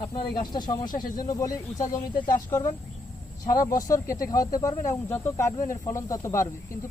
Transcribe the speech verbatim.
আপনার এই গাছটার সমস্যা, সেজন্য বলি উঁচা জমিতে চাষ করবেন, সারা বছর কেটে খাওয়াতে পারবেন এবং যত কাটবেন এর ফলন তত বাড়বে। কিন্তু